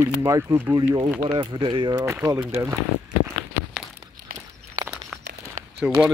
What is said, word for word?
micro bully or whatever they are calling them. So one